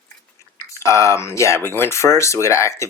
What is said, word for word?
Um, yeah, we went first. We're gonna activate